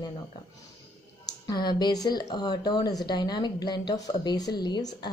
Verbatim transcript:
നോക്കാം. Basil uh, tone is a dynamic blend of uh, basil leaves